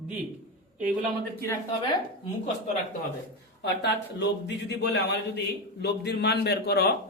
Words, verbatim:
দিক, এইগুলো আমাদের কি রাখতে হবে? মুখস্থ রাখতে হবে। অর্থাৎ লব্ধি যদি বলে, আমার যদি লব্ধির মান বের করো,